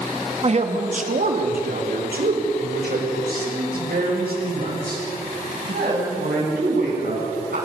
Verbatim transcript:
I have little storerooms down there too, in which I put seeds, berries, and nuts. And when I do wake up,